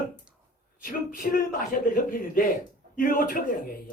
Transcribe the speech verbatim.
지금 피를 마셔야 될 형편인데 이걸 어떻게 하는 거예요?